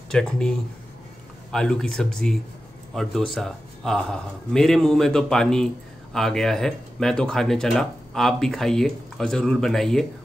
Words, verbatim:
चटनी, आलू की सब्ज़ी और डोसा। आहा हा, मेरे मुंह में तो पानी आ गया है। मैं तो खाने चला, आप भी खाइए और ज़रूर बनाइए।